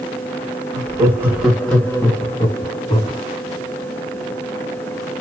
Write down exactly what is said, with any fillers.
(no speech)